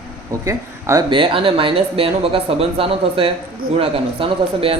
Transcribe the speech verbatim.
Okay, હવે બે અને માઇનસ બે નો બકા સંબંધ શાનો થશે? ગુણાકારનો. શાનો થશે? બે